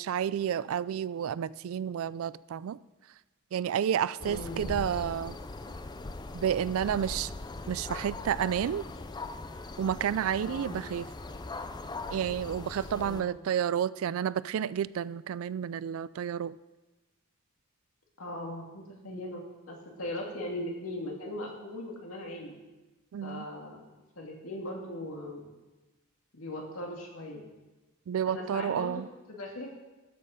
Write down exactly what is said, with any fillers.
مش عالي قوي ومتين ولا فاهمة، يعني اي احساس كده بان انا مش مش في حتة امان ومكان عالي بخاف. يعني وبخاف طبعا من الطيارات، يعني انا بتخنق جدا كمان من الطيارات. اه متخيلة، بس الطيارات يعني الاتنين مكان مقفول وكمان عالي، ف... مم. فالاتنين برضو بيوتروا شوية. انا ساعات بيوتروا برضو اه. كنت بخاف